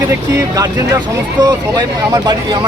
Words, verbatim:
দেখছি গার্জেনরা সমস্ত সবাই আমার বাড়ি আমার